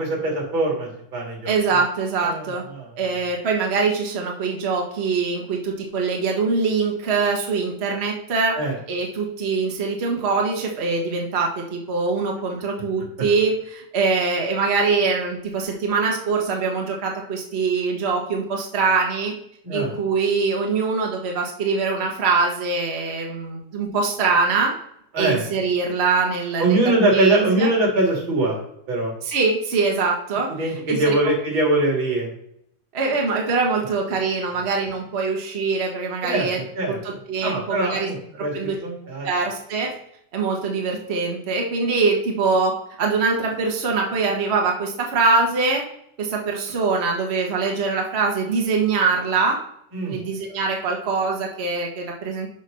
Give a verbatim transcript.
Questa piattaforma si fanno i giochi? Esatto, Ah, esatto. ah, ah. Ehm, poi magari ci sono quei giochi in cui tu ti colleghi ad un link su internet Eh. e tutti inserite un codice e diventate tipo uno contro tutti, ehm, e magari, ehm, tipo settimana scorsa abbiamo giocato a questi giochi un po' strani, in Ah. cui ognuno doveva scrivere una frase, mhmm, un po' strana e Eh. inserirla nel nel Ognuno da casa database. ognuno da casa sua però. Sì, sì, esatto. Accidenti che Inserivo diavole che diavolerie. Eh, eh, ma però è molto carino, magari non puoi uscire perché magari Certo, è brutto certo. No, ma tempo, però magari appunto siete può proprio in essere due città contatto. diverse, è molto divertente. E quindi tipo ad un'altra persona poi arrivava questa frase, questa persona doveva leggere la frase e disegnarla, quindi Mh. disegnare qualcosa che che rappresen